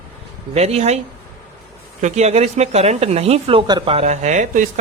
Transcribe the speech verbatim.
very high, क्योंकि अगर इसमें करंट नहीं फ्लो कर पा रहा है तो इसका